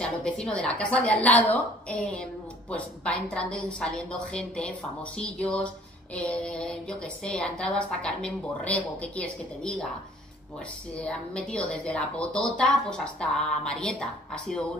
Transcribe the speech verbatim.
a los vecinos de la casa de al lado, eh, pues va entrando y saliendo gente, famosillos, eh, yo qué sé, ha entrado hasta Carmen Borrego, ¿qué quieres que te diga? Pues eh, han metido desde la Potota pues hasta Marieta, ha sido un